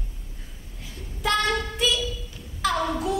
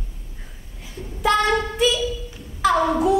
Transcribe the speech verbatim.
Tanti auguri!